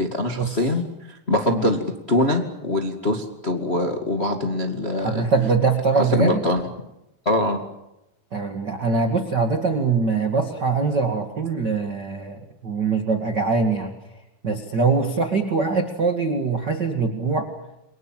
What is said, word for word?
انا شخصيا بفضل التونة والتوست و- وبعض من ال- حضرتك ده ده فطارك عصير بجد؟ البرتقال. اه. تمام. لا انا بص عادة بصحى انزل على طول، آه، ومش ببقى جعان يعني. بس لو صحيت وقاعد فاضي وحاسس بالجوع